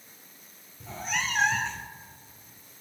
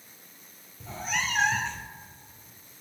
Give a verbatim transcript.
(no speech)